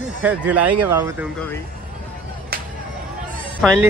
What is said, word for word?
झुलाएंगे बाबू तुमको भी। फाइनली